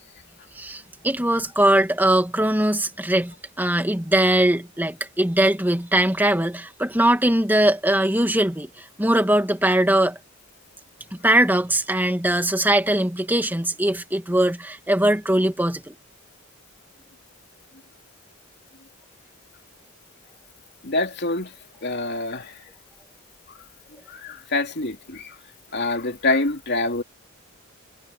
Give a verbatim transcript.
It was called uh, Chronos Rift. Uh, it dealt like it dealt with time travel, but not in the uh, usual way. More about the parado- paradox and uh, societal implications if it were ever truly possible. That sounds uh, fascinating. Uh, the time travel